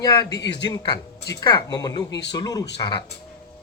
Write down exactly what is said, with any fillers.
diizinkan jika memenuhi seluruh syarat.